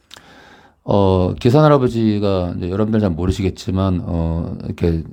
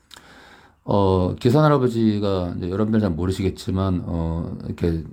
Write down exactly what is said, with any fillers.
어, 기산 할아버지가 이제 여러분들 잘 모르시겠지만, 어, 이렇게